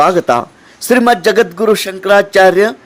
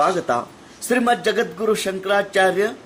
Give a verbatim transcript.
ಸ್ವಾಗತ. ಶ್ರೀಮದ್ ಜಗದ್ಗುರು ಶಂಕರಾಚಾರ್ಯ